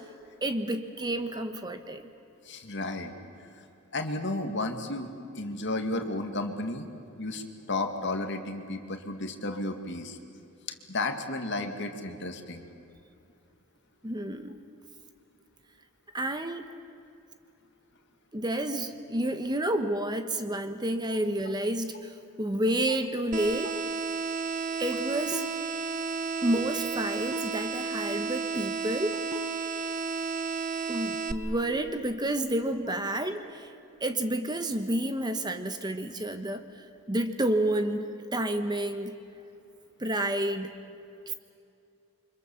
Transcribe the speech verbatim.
It became comforting. Right. And you know, once you enjoy your own company, you stop tolerating people who disturb your peace. That's when life gets interesting. And there's you you know what's one thing I realized way too late? It was most fights that I had with people were it because they were bad? It's because we misunderstood each other. The tone, timing, pride,